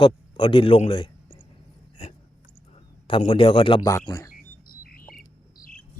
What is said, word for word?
ก็เอาดินลงเลยทำคนเดียวก็ลำบากหน่อย